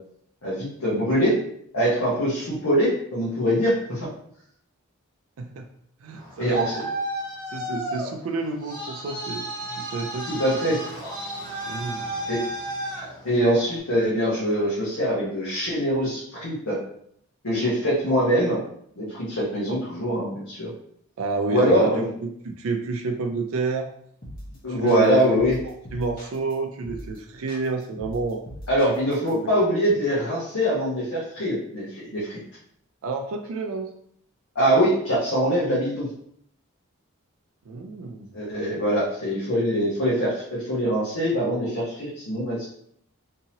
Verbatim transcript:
à vite brûler, à être un peu soupolé, comme on pourrait dire. Ça, Et ensuite, c'est c'est soupeler le mot pour ça, c'est je savais pas tout à fait. que. Et, et ensuite, eh bien, je, je sers avec de généreuses frites que j'ai faites moi-même, des frites faites maison toujours, hein, bien sûr. Ah oui, Ou alors, du alors, coup, tu, tu épluches les pommes de terre, tu les voilà, oui, oui. coupes en petits morceaux, tu les fais frire, c'est vraiment. Alors, il ne faut pas oublier de les rincer avant de les faire frire, les, fri- les frites. Alors toi, tu les lances. Ah oui, car ça enlève l'amidon. Mmh. Et voilà, c'est- il faut les, il faut les faire, il faut les rincer avant de les faire frire, sinon elles,